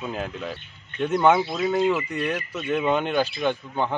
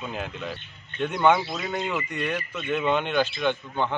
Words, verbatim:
न्याय दिलाए। यदि मांग पूरी नहीं होती है तो जय भवानी राष्ट्रीय राजपूत महा